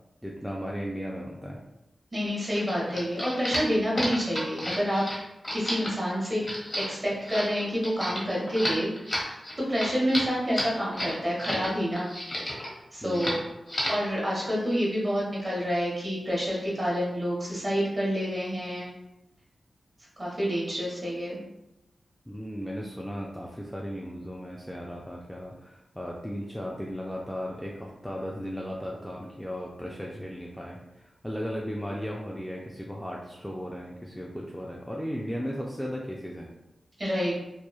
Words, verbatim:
जितना हमारे इंडिया में होता है। नहीं, नहीं, सही बात है ये और प्रेशर देना भी नहीं चाहिए। अगर आप किसी इंसान से एक्सपेक्ट कर रहे हैं कि वो काम करके दे, तो प्रेशर में इंसान कैसा काम करता है? खराब ही ना। सो और आजकल तो ये भी बहुत निकल रहा है कि प्रेशर के कारण लोग सुसाइड कर ले रहे हैं। काफ़ी डेंजरस है ये। हम्म, मैंने सुना काफ़ी सारी न्यूज़ों में ऐसे आ रहा था क्या। अ, तीन चार दिन लगातार, एक हफ्ता दस दिन लगातार काम किया और प्रेशर झेल नहीं पाए। अलग अलग बीमारियां हो रही है, किसी को हार्ट स्ट्रोक हो रहे हैं, किसी को कुछ हो रहा है, और ये इंडिया में सबसे ज़्यादा केसेस हैं। राइट।